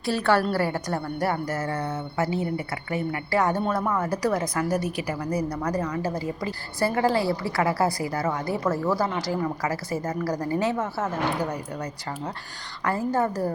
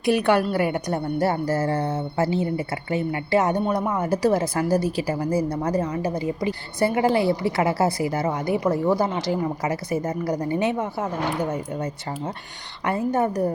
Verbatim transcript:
கில்கால்ங்கிற இடத்துல வந்து அந்த பன்னிரெண்டு கற்களையும் நட்டு அது மூலமாக அடுத்து வர சந்ததிக்கிட்ட வந்து இந்த மாதிரி ஆண்டவர் எப்படி செங்கடலை எப்படி கடக்க செய்தாரோ அதே போல் யோர்தான் ஆற்றையும் நம்ம கடக்க செய்தாருங்கிறத நினைவாக அதை வந்து வை வச்சாங்க ஐந்தாவது